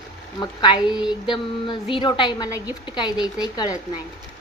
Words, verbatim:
मग काय एकदम झिरो टाईमाला गिफ्ट काय द्यायचंही कळत नाही.